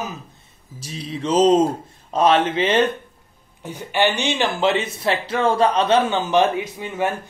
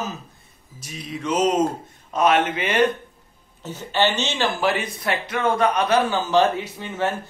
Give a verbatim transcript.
zero. Always if any number is factor of the other number, it's mean when